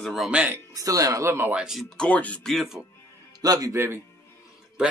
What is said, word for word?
a romantic. Still am. I love my wife. She's gorgeous, beautiful. Love you, baby.